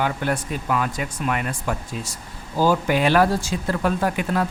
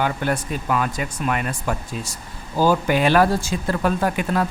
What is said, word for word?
चार प्लस के पाँच एक्स माइनस पच्चीस। और पहला जो क्षेत्रफल था कितना था,